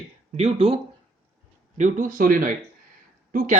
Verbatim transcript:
due to due to solenoid. To